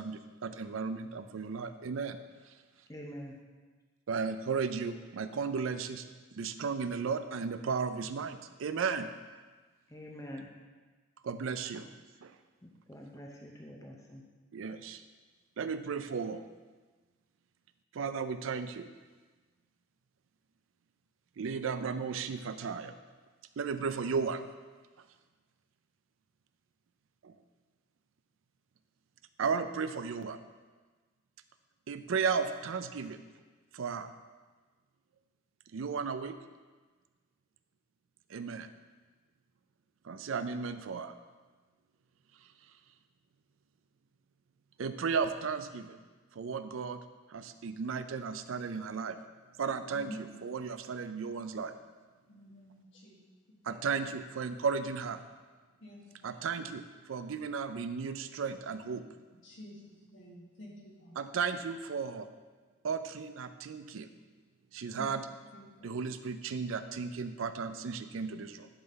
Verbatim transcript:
that environment and for your life. Amen. Amen. So I encourage you, my condolences, be strong in the Lord and in the power of his might. Amen. Amen. God bless you. God bless you too, Apostle. Yes. Let me pray for. Father, we thank you. Leader Branoshi Fataya. Let me pray for Yohan. I want to pray for Yohan. A prayer of thanksgiving for her. Yohan awake. Amen. You can say an amen for her. A prayer of thanksgiving for what God has ignited and started in her life. Father, I thank you for what you have started in Yohan's life. I thank you for encouraging her. I thank you for giving her renewed strength and hope. I thank you for altering her thinking. She's had the Holy Spirit change her thinking pattern since she came to this room.